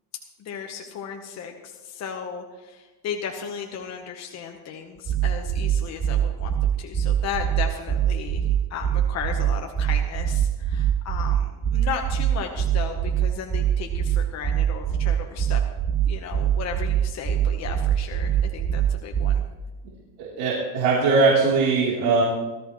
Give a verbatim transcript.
They're s four and six, so they definitely don't understand things as easily as I would want them to, so that definitely, um, requires a lot of kindness. Um, not too much though, because then they take you for granted or try to overstep, you know, whatever you say, but yeah, for sure. I think that's a big one. Eh, have there actually, um